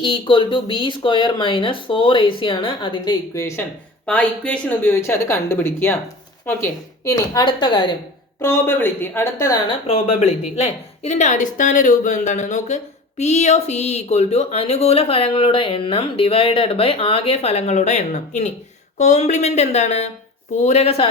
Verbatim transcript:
Equal to B square minus four A C ആണ് അതിൻ്റെ equation. അപ്പോൾ ആ ഇക്വേഷൻ ഉപയോഗിച്ച് അത് കണ്ടുപിടിക്കുക. ഓക്കെ, ഇനി അടുത്ത കാര്യം പ്രോബബിലിറ്റി. അടുത്തതാണ് പ്രോബബിലിറ്റി അല്ലേ. ഇതിൻ്റെ അടിസ്ഥാന രൂപം എന്താണ് നോക്ക്. P of E equal to അനുകൂല ഫലങ്ങളുടെ എണ്ണം ഡിവൈഡഡ് ബൈ ആകെ ഫലങ്ങളുടെ എണ്ണം. ഇനി കോംപ്ലിമെന്റ് എന്താണ്? പൂരക